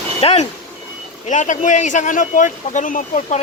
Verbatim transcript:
Dan, ilatag mo yung isang ano, port, pag ganun mang port para